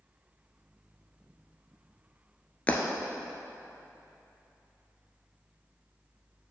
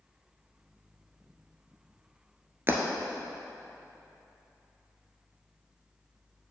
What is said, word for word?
(no speech)